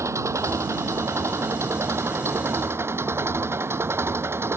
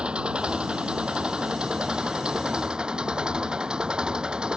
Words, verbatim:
(no speech)